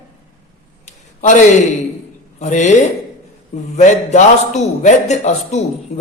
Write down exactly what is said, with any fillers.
अरे अरे वैद्यास्तु वैद्य अस्तु